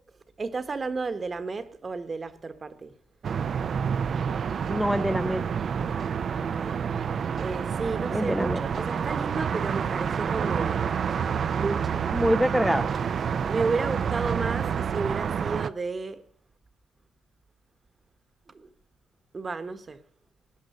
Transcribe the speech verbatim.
¿Estás hablando del de la Met o el del After Party? No, el de la Met. Eh, sí, no el sé de la mucho. Met. O sea, está lindo, pero me pareció como mucho. Muy recargado. Me hubiera gustado más si hubiera sido de... Va, no sé.